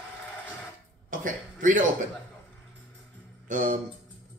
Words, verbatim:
Okay, three to open. Um,